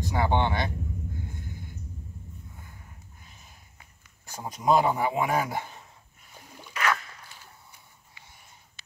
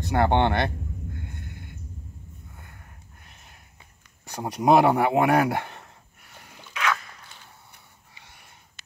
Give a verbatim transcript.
snap on, eh? So much mud on that one end.